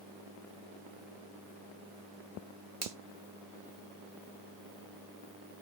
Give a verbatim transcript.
(no speech)